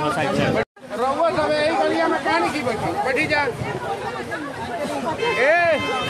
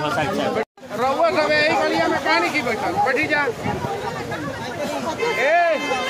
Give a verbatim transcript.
side side रउआ सब यही गलिया में क्या नहीं की बैठल बैठी जा ए